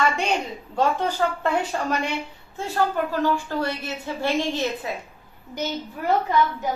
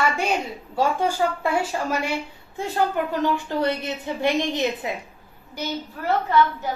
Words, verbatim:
তাদের গত সপ্তাহে মানে সম্পর্ক নষ্ট হয়ে গিয়েছে, ভেঙে গিয়েছে। They broke up the